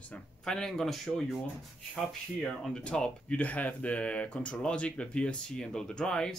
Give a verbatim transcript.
Finally, I'm gonna show you up here on the top you have the control logic, the P L C and all the drives,